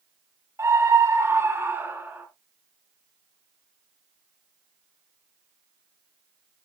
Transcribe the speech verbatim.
(no speech)